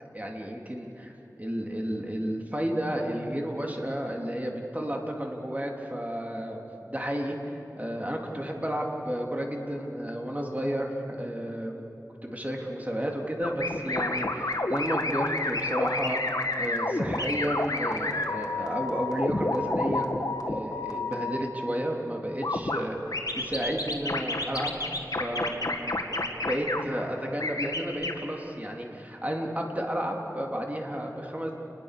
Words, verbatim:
يعني يمكن ال ال الفايدة الغير مباشرة اللي هي بتطلع الطاقة اللي جواك، فده حقيقي. آه، أنا كنت بحب ألعب كورة جدا آه، وأنا صغير. آه، كنت بشارك في مسابقات وكده، بس يعني لما كبرت بصراحة آه، صحيا آه، أو أو اللياقة الجسدية آه، اتبهدلت شوية، ما بقتش آه، تساعدني إن أنا ألعب. بقيت اتجنب، لان انا بقيت خلاص يعني ان ابدا العب بعديها بخمس